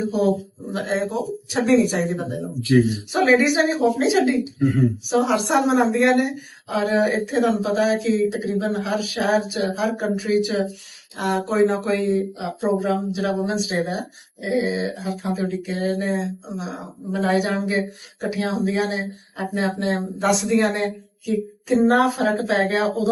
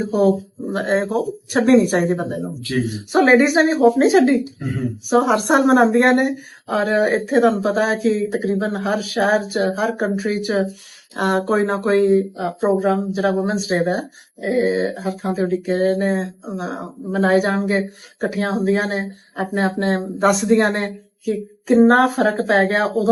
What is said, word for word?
Hop ਛੱਡਣੀ ਨਹੀਂ ਚਾਹੀਦੀ ਬੰਦੇ ਨੂੰ ਜੀ। ਸੋ ਲੇਡੀਜ਼ ਨੇ ਵੀ ਹੋਪ ਨਹੀਂ ਛੱਡੀ। ਸੋ ਹਰ ਸਾਲ ਮਨਾਉਂਦੀਆਂ ਨੇ ਔਰ ਇੱਥੇ ਤੁਹਾਨੂੰ ਪਤਾ ਹੈ ਕਿ ਤਕਰੀਬਨ ਹਰ ਸ਼ਹਿਰ ਚ ਹਰ ਕੰਟਰੀ ਚ ਕੋਈ ਨਾ ਕੋਈ ਪ੍ਰੋਗਰਾਮ ਜਿਹੜਾ ਵੂਮਨਸ ਡੇ ਦਾ ਇਹ ਹਰ ਥਾਂ ਤੇ ਉਡੀਕੇ ਨੇ ਮਨਾਏ ਜਾਣਗੇ। ਇਕੱਠੀਆਂ ਹੁੰਦੀਆਂ ਨੇ ਆਪਣੇ ਆਪਣੇ ਦੱਸਦੀਆਂ ਨੇ ਕਿ ਕਿੰਨਾ ਫਰਕ ਪੈ ਗਿਆ ਉਦੋਂ